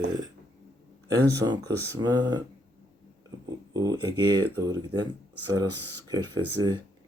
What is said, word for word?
en son kısmı bu, bu Ege'ye doğru giden Saros Körfezi